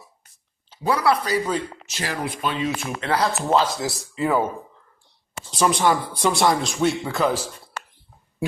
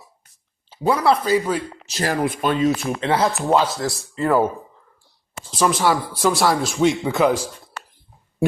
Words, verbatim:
one of my favorite channels on YouTube, and I had to watch this, you know, sometime, sometime this week because